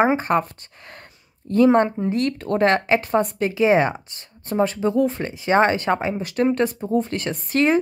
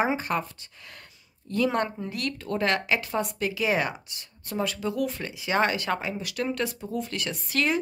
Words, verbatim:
krankhaft jemanden liebt oder etwas begehrt, zum Beispiel beruflich, ja, ich habe ein bestimmtes berufliches Ziel